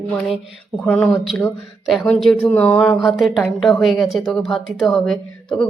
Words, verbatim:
মানে ঘোরানো হচ্ছিল। তো এখন যেহেতু আমার ভাতের টাইমটা হয়ে গেছে, তোকে ভাত দিতে হবে, তোকে